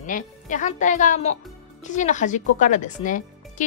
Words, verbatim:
ね。で、反対側も生地の端っこからですね、生